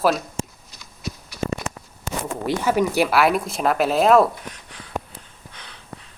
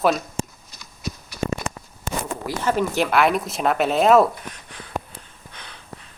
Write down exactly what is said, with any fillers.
คนโอ้โหถ้าเป็นเกมไอนี่คุณชนะไปแล้ว